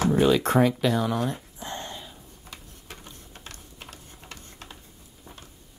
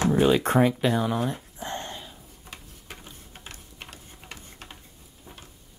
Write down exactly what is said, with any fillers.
really crank down on it.